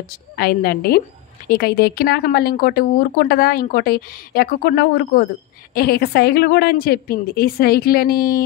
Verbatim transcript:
అయిందండి. ఇక ఇది ఎక్కినాక మళ్ళీ ఇంకోటి ఊరుకుంటుందా, ఇంకోటి ఎక్కకుండా ఊరుకోదు. ఇక ఇక సైకిల్ కూడా అని చెప్పింది. ఈ సైకిల్ అని